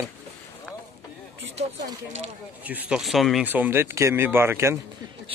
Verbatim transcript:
yuz to'qson kemi bor. yuz to'qson ming so'm deb kemi bor ekan.